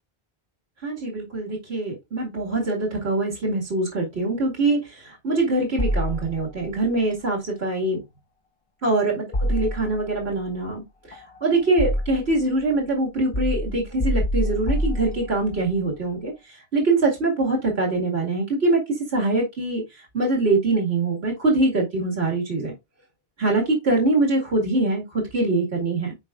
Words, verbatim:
हाँ जी, बिल्कुल। देखिए, मैं बहुत ज़्यादा थका हुआ इसलिए महसूस करती हूँ क्योंकि मुझे घर के भी काम करने होते हैं। घर में साफ-सफाई और मतलब खुद के लिए खाना वग़ैरह बनाना। और देखिए, कहती ज़रूर है, मतलब ऊपरी-ऊपरी देखने से लगती ज़रूर है कि घर के काम क्या ही होते होंगे, लेकिन सच में बहुत थका देने वाले हैं क्योंकि मैं किसी सहायक की मदद लेती नहीं हूँ, मैं खुद ही करती हूँ सारी चीज़ें। हालाँकि करनी मुझे खुद ही है, खुद के लिए ही करनी है।